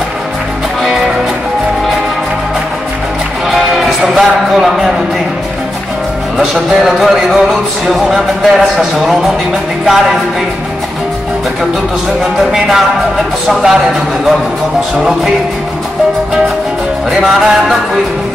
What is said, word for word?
Questo banco la mia routine, lasciate la tua rivoluzione, a me interessa solo non dimenticare il film, perché ho tutto sul mio terminale e posso andare dove voglio con un solo clic, rimanendo qui